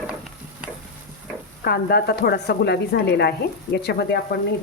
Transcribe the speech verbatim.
कांदा आता थोडासा गुलाबी झालेला आहे. याच्यामध्ये आपण